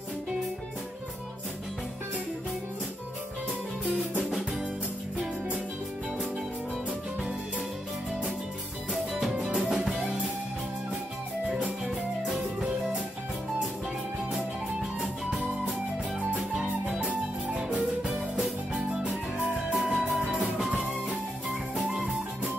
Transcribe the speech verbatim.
(no speech)